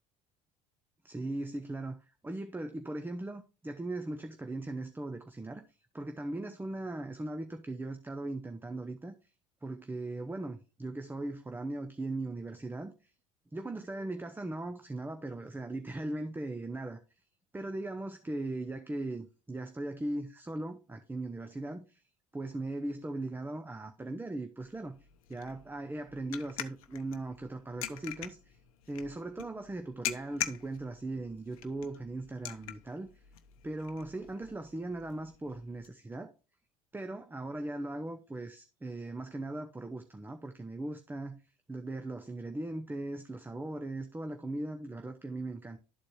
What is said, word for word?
Sí, sí, claro. Oye, pero, y por ejemplo, ya tienes mucha experiencia en esto de cocinar, porque también es una, es un hábito que yo he estado intentando ahorita, porque bueno, yo que soy foráneo aquí en mi universidad, yo cuando estaba en mi casa no cocinaba, pero, o sea, literalmente nada. Pero digamos que ya que ya estoy aquí solo, aquí en mi universidad, pues me he visto obligado a aprender y pues claro, ya he aprendido a hacer una o que otra par de cositas, eh, sobre todo a base de tutorial que encuentro así en YouTube, en Instagram y tal. Pero sí, antes lo hacía nada más por necesidad, pero ahora ya lo hago pues eh, más que nada por gusto, ¿no? Porque me gusta lo- ver los ingredientes, los sabores, toda la comida, la verdad que a mí me encanta.